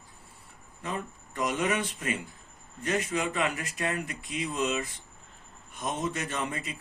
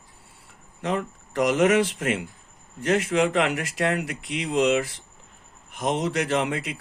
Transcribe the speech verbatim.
Now, tolerance frame. Just we have to understand the keywords, how the geometric